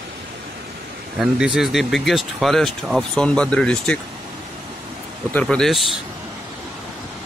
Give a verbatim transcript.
And this is the biggest forest of Sonbhadra district, Uttar Pradesh.